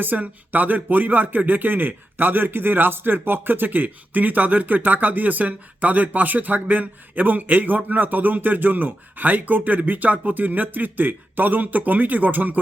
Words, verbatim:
তাদের পরিবারকে ডেকে এনে তাদেরকে রাষ্ট্রের পক্ষ থেকে তিনি তাদেরকে টাকা দিয়েছেন, তাদের পাশে থাকবেন এবং এই ঘটনা তদন্তের জন্য হাইকোর্টের বিচারপতির নেতৃত্বে তদন্ত কমিটি গঠন করে